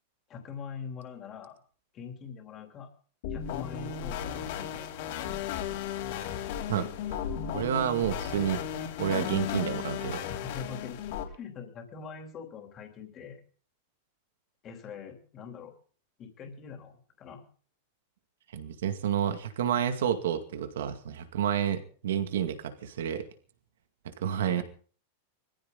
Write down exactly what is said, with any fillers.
ひゃくまんえんもらうなら現金でもらうかひゃくまんえんうん俺はもう普通に俺は現金でもらうけどだってひゃくまんえん相当の大金ってえそれなんだろう一回きりなのかな。別にそのひゃくまんえん相当ってことはそのひゃくまんえん現金で買ってそれひゃくまんえん